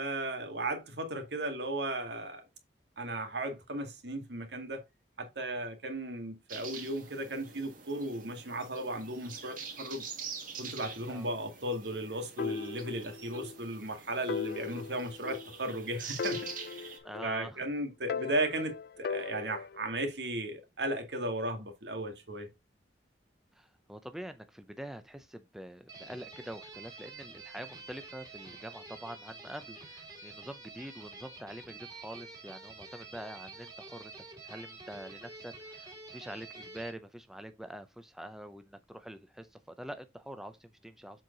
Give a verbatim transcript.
وقعدت فترة كده اللي هو أنا هاقعد خمس سنين في المكان ده، حتى كان في أول يوم كده كان في دكتور وماشي معاه طلبة عندهم مشروع تخرُّج، كنت باعتبرهم آه. بقى أبطال دول اللي وصلوا للlevel الأخير، وصلوا للمرحلة اللي بيعملوا فيها مشروع التخرُّج يعني. آه. فكانت بداية كانت يعني عملت لي قلق كده ورهبة في الأول شوية. هو طبيعي إنك في البداية هتحس ب بقلق كده واختلاف، لإن ال الحياة مختلفة في الجامعة طبعًا عن ما قبل، نظام جديد ونظام تعليمي جديد خالص، يعني هو معتمد بقى على إن أنت حُر، أنت بتتعلم أنت لنفسك، ما فيش عليك إجباري، ما فيش عليك بقى فُسحة وإنك تروح الحصة في وقتها، لأ أنت حُر، عاوز تمشي تمشي، عاوز